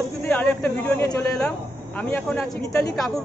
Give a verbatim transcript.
আরেকটা ভিডিও নিয়ে চলে এলাম। আমি এখন আছি মিতালি কাকুর